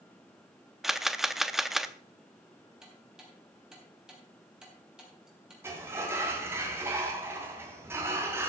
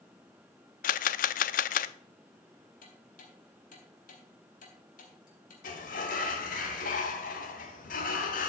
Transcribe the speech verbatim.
(no speech)